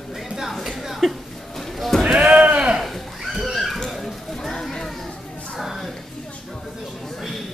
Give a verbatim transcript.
Lay it down, lay it down. Yeah! Good, good. Good. All right. Good position.